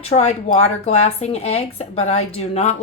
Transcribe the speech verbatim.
tried water glassing eggs, but I do not